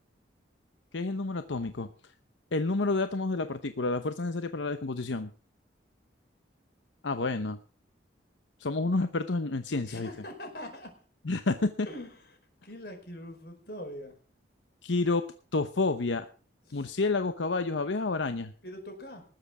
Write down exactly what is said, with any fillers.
¿Qué es el número atómico? El número de átomos de la partícula, la fuerza necesaria para la descomposición. Ah, bueno. Somos unos expertos en, en ciencia, ¿viste? ¿Qué es la quiroptofobia? Quiroptofobia. Murciélagos, caballos, abejas o arañas. Pero toca.